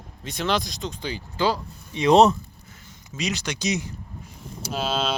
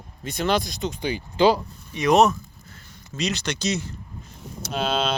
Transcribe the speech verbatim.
вісімнадцять штук стоїть, то його більш такий е